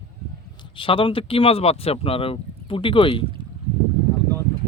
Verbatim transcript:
সাধারণত কি মাছ বাঁধছে আপনার? পুঁটি কই?